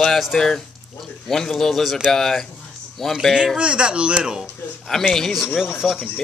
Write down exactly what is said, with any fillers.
Blaster, one the little lizard guy, one bear. He ain't really that little. I mean, he's really fucking big.